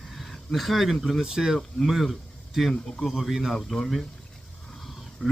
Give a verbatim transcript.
Нехай він принесе мир тим, у кого війна в домі,